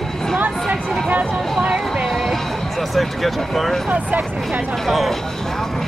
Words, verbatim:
It's not sexy to catch on fire, Barry. It's not safe to catch on fire? It's not sexy to catch on fire. Oh.